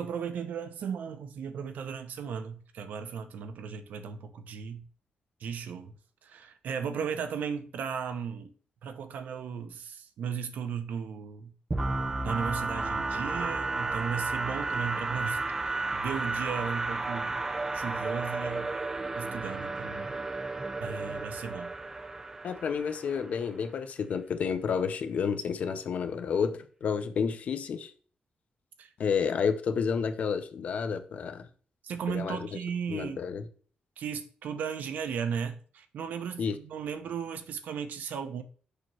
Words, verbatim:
aproveitei durante a semana, consegui aproveitar durante a semana, porque agora, final de semana, pelo jeito, vai dar um pouco de, de chuva. É, vou aproveitar também para para colocar meus, meus estudos do, da universidade em dia, então vai ser bom também para ver o dia um pouco chuvoso, né, estudando. Então, é, vai ser bom. É, pra mim vai ser bem, bem parecido, né? Porque eu tenho provas chegando, sem ser na semana agora outra. Provas bem difíceis. É, aí eu tô precisando daquela estudada pra Você pegar mais comentou uma que, matéria. que estuda engenharia, né? Não lembro, E não lembro especificamente se é algum.